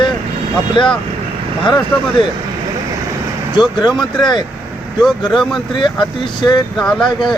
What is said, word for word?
आपल्या महाराष्ट्रामध्ये जो गृहमंत्री आहे तो गृहमंत्री अतिशय नालायक आहे।